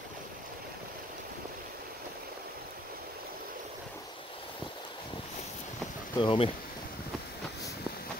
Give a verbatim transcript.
There, homie.